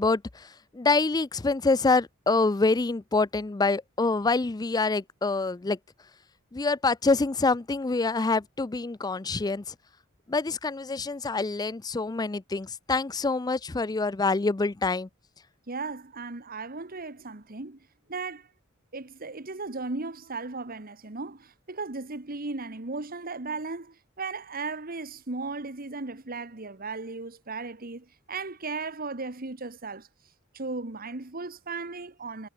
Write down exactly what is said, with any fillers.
but daily expenses are uh, very important by uh, while we are ex- uh, like we are purchasing something, we are- have to be in conscience. By these conversations I learned so many things. Thanks so much for your valuable time. Yes, and I want to add something that it's it is a journey of self-awareness, you know, because discipline and emotional that balance where every small decision reflect their values, priorities, and care for their future selves. Through mindful spending on